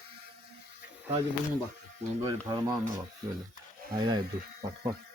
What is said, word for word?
Sadece burnuna bak. Bunun böyle parmağına bak böyle. Hayır hayır dur. Bak bak.